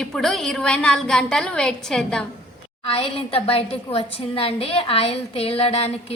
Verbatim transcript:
ఇప్పుడు ఇరవై నాలుగు గంటలు వెయిట్ చేద్దాం. ఆయిల్ ఇంత బయటకు వచ్చిందండి. ఆయిల్ తేలడానికి